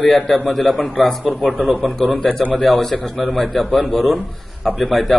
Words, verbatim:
या टॅबमध्ये आपण transfer portal open करून त्याच्यामध्ये आवश्यक असणारी माहिती आपण भरून आपली माहिती